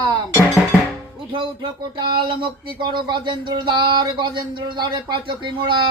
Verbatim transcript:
উঠো উঠো কোটাল মুক্তি করো গজেন্দ্র দ্বার গজেন্দ্র দ্বারে পাচকি মোড়া।